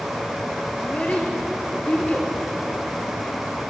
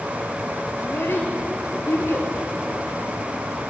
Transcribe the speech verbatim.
Very devious.